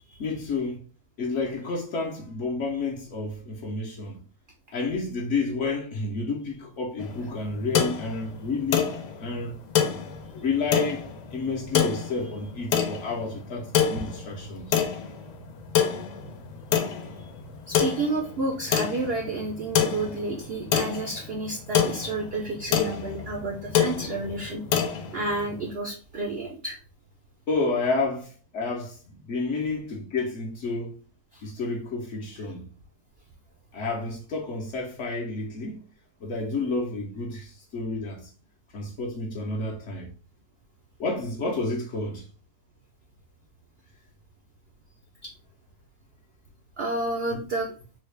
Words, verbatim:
Me too. It's like a constant bombardment of information. I miss the days when you do pick up a book and read and really and rely immensely yourself on it for hours without any distractions. Speaking of books, have you read anything good lately? I just finished that historical fiction novel about the French Revolution and it was brilliant. Oh, I have I have been meaning to get into historical fiction. I have been stuck on sci-fi lately, but I do love a good story that transports me to another time. What is what was it called? Uh, the